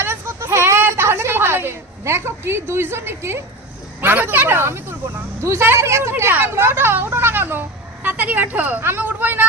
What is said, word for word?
challenge করতেছে হ্যাঁ তাহলে ভালো দেখো কি দুইজনই কি আমি তুলবো না দুইজনে এত টাকা ওঠো ওঠো না কেন তাড়াতাড়ি ওঠো আমি উঠবই না